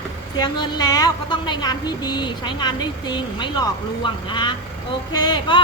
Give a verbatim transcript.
เสียเงินแล้วก็ต้องได้งานที่ดีใช้งานได้จริงไม่หลอกลวงนะคะโอเคก็